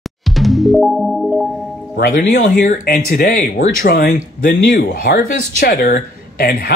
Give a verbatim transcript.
Brother Neil here, and today we're trying the new Harvest Cheddar and how